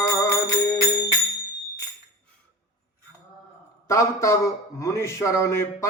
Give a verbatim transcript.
तब तब मुनीश्वरों ने